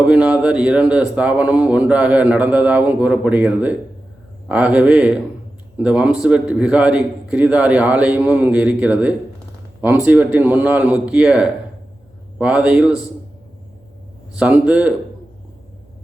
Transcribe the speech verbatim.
கோபிநாதர் இரண்டு ஸ்தாபனம் ஒன்றாக நடந்ததாகவும் கூறப்படுகிறது. ஆகவே இந்த வம்சிவட் விகாரி கிரிதாரி ஆலயமும் இங்கு இருக்கிறது. வம்சிவட்டின் முன்னாள் முக்கிய பாதையில் சந்து